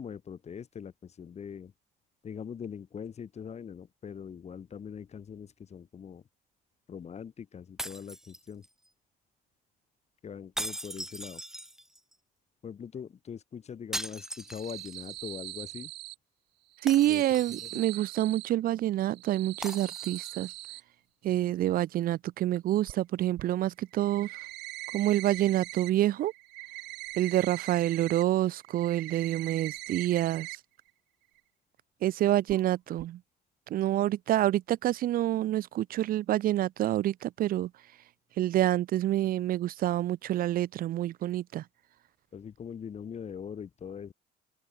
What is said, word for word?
como de protesta, y la cuestión de, digamos, delincuencia y toda esa vaina, ¿no? Pero igual también hay canciones que son como románticas y toda la cuestión, que van como por ese lado. Por ejemplo, tú, tú escuchas, digamos, has escuchado vallenato o algo así Sí, de otro eh, género. me gusta mucho el vallenato, hay muchos artistas eh, de vallenato que me gusta, por ejemplo, más que todo como el vallenato viejo, el de Rafael Orozco, el de Diomedes Díaz, ese vallenato. No, ahorita, ahorita casi no, no escucho el vallenato de ahorita, pero el de antes me, me gustaba mucho la letra, muy bonita. Así como el binomio de oro y todo eso.